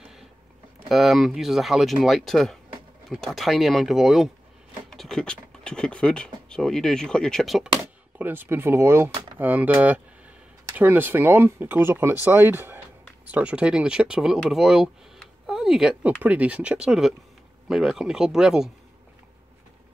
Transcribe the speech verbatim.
um, uses a halogen light to a tiny amount of oil to cook to cook food. So what you do is you cut your chips up, put in a spoonful of oil, and uh, turn this thing on. It goes up on its side, starts rotating the chips with a little bit of oil, and you get oh, pretty decent chips out of it, made by a company called Breville.